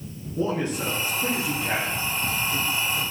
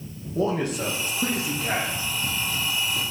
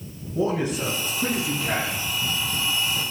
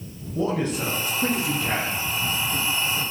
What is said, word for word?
Warm yourself as quick as you can.